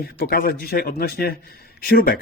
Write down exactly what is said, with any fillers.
pokazać dzisiaj odnośnie śrubek.